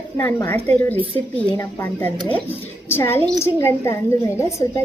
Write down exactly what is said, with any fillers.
ನಾನು ಮಾಡ್ತಾ ಇರೋ ರೆಸಿಪಿ ಏನಪ್ಪ ಅಂತಂದರೆ ಚಾಲೆಂಜಿಂಗ್ ಅಂತ ಅಂದಮೇಲೆ ಸ್ವಲ್ಪ